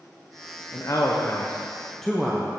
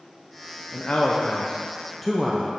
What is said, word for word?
An hour passed. Two hours.